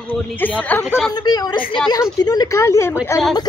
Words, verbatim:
वो लीजिए आप, पचास भी और इसने भी हम तीनों निकाल लिए।